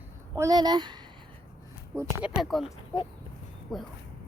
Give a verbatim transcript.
오늘은 뭐 출입할 건, 어? 뭐야?